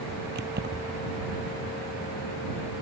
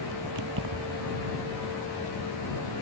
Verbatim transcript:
(no speech)